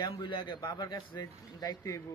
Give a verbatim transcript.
আমি বইলা বাবার কাছে দায়িত্ব